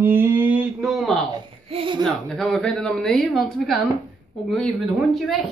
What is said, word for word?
Niet normaal. Nou, dan gaan we verder naar beneden, want we gaan ook nog even met het hondje weg.